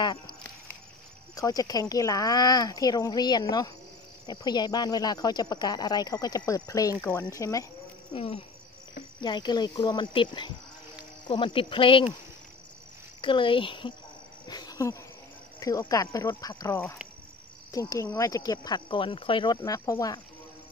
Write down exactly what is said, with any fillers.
เขาจะแข่งกีฬาที่โรงเรียนเนาะแต่ผู้ใหญ่บ้านเวลาเขาจะประกาศอะไรเขาก็จะเปิดเพลงก่อนใช่ไหมอืมยายก็เลยกลัวมันติดกลัวมันติดเพลงก็เลย ถือโอกาสไปรดผักรอจริงๆว่าจะเก็บผักก่อนค่อยรดนะเพราะว่า